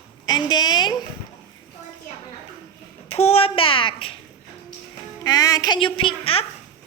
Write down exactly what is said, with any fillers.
and then pull back ah can you pick up